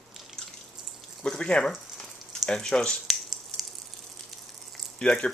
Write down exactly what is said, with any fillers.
Look at the camera and show us. You like your